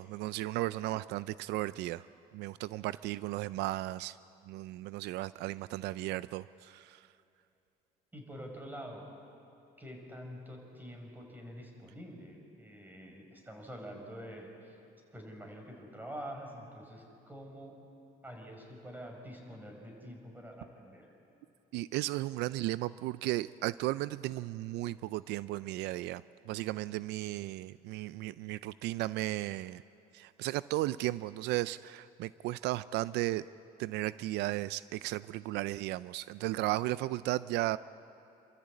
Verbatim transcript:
Me considero una persona bastante extrovertida. Me gusta compartir con los demás. mm, Me considero a- alguien bastante abierto. Y por otro lado, ¿qué tanto tiempo tiene disponible? Eh, estamos hablando de, pues me imagino que tú trabajas, entonces, ¿cómo harías tú para disponer de tiempo para aprender? Y eso es un gran dilema porque actualmente tengo muy poco tiempo en mi día a día. Básicamente mi, mi, mi- mi rutina me, me saca todo el tiempo, entonces me cuesta bastante tener actividades extracurriculares, digamos. Entre el trabajo y la facultad ya